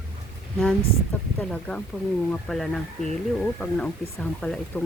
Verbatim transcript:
Non-stop talaga ang pamunga pala ng kili. Oh, pag naumpisahan pala itong